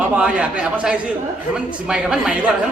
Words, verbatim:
บออยากได้เอามาใช้ซื้อมันสิใหม่กับมันใหม่ด้วย